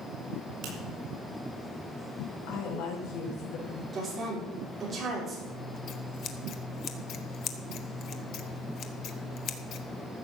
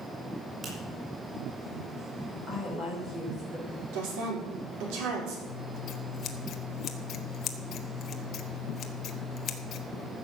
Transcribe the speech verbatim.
I like you. Just then, a child